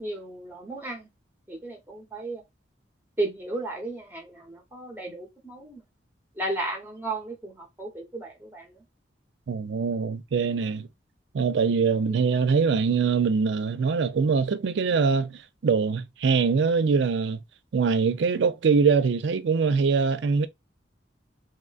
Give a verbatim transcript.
nhiều loại món ăn, thì cái này cũng phải tìm hiểu lại cái nhà hàng nào nó có đầy đủ các món mà lạ lạ ngon ngon để phù hợp khẩu vị của bạn của bạn nữa. Ồ, ok nè. À, tại vì à, mình hay thấy bạn à, mình à, nói là cũng à, thích mấy cái à, đồ Hàn á, như là ngoài cái Doki ra thì thấy cũng hay à, ăn mấy